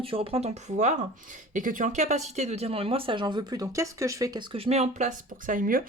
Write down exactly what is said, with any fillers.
tu reprends ton pouvoir et que tu es en capacité de dire non mais moi ça j'en veux plus, donc qu'est-ce que je fais, qu'est-ce que je mets en place pour que ça aille mieux,